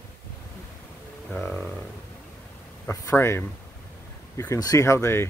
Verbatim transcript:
uh, a frame, you can see how they